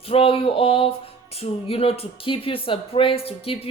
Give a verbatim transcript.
throw you off, to, you know, to keep you suppressed, to keep you